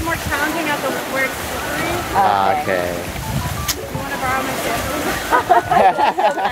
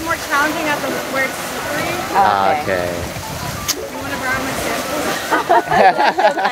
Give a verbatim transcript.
More challenging at the where it's slippery. Ah, okay. You want to borrow my samples?